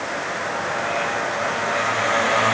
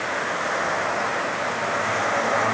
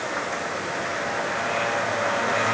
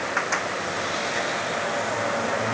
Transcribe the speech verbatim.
(no speech)